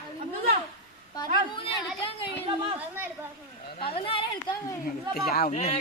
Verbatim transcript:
പതിമൂന്ന് എടുക്കാൻ കഴിയുന്നു. പതിനാല് എടുക്കാൻ കഴിയുന്നു.